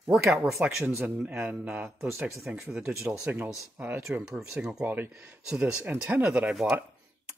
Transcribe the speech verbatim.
workout reflections and, and uh, those types of things for the digital signals uh, to improve signal quality. So this antenna that I bought